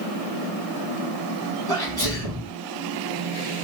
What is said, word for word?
What?